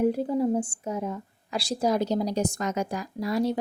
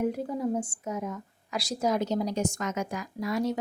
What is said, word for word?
ಎಲ್ರಿಗೂ ನಮಸ್ಕಾರ. ಹರ್ಷಿತಾ ಅಡುಗೆ ಮನೆಗೆ ಸ್ವಾಗತ. ನಾನಿವ